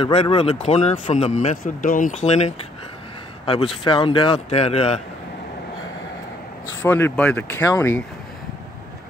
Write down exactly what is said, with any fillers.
Right around the corner from the methadone clinic, I was found out that uh, it's funded by the county,